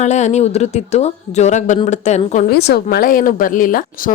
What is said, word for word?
ಮಳೆ ಹನಿ ಉದುರುತ್ತಿತ್ತು, ಜೋರಾಗಿ ಬಂದ್ಬಿಡುತ್ತೆ ಅನ್ಕೊಂಡ್ವಿ. ಸೊ ಮಳೆ ಏನು ಬರ್ಲಿಲ್ಲ. ಸೊ